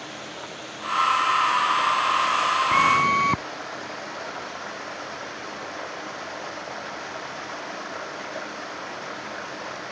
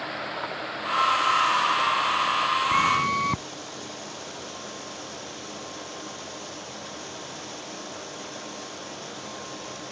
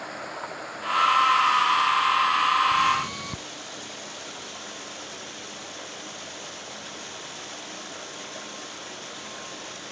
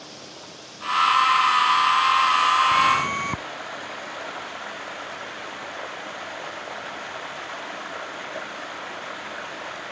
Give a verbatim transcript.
(no speech)